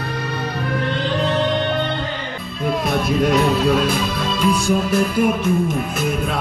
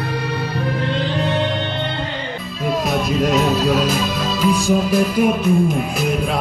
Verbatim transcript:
E fragile e violenta, di sorte che tu vedrai.